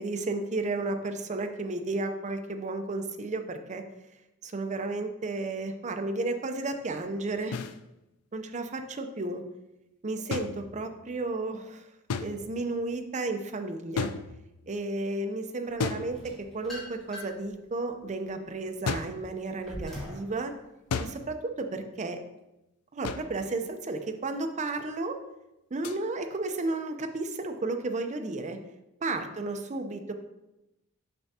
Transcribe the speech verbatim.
Di sentire una persona che mi dia qualche buon consiglio perché sono veramente guarda mi viene quasi da piangere, non ce la faccio più. Mi sento proprio, ehm, sminuita in famiglia e mi sembra veramente che qualunque cosa dico venga presa in maniera negativa e soprattutto perché ho proprio la sensazione che quando parlo non è come se non capissero quello che voglio dire. Partono subito